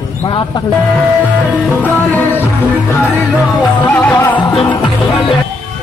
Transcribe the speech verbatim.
Matak lang.